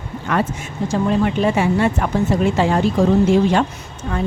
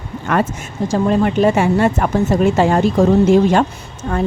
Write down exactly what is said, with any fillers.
आज, त्याच्यामुळे म्हटलं त्यांनाच आपण सगळी तयारी करून देऊया. आणि